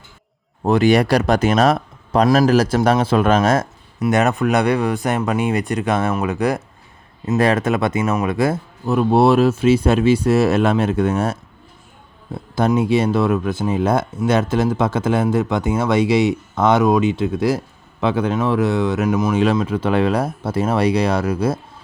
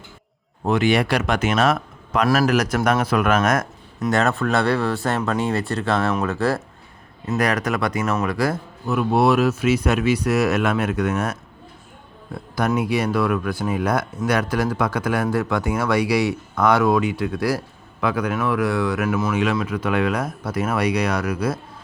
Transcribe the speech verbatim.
ஒரு ஏக்கர் பார்த்தீங்கன்னா பன்னெண்டு லட்சம் தாங்க சொல்கிறாங்க. இந்த இடம் ஃபுல்லாகவே விவசாயம் பண்ணி வச்சுருக்காங்க. உங்களுக்கு இந்த இடத்துல பார்த்திங்கன்னா உங்களுக்கு ஒரு போரு ஃப்ரீ சர்வீஸு எல்லாமே இருக்குதுங்க. தண்ணிக்கு எந்த ஒரு பிரச்சனையும் இல்லை. இந்த இடத்துலேருந்து பக்கத்துலேருந்து பார்த்திங்கன்னா வைகை ஆறு ஓடிட்டுருக்குது. பக்கத்துலேன்னா ஒரு ரெண்டு மூணு கிலோமீட்டர் தொலைவில் பார்த்திங்கன்னா வைகை ஆறு இருக்குது.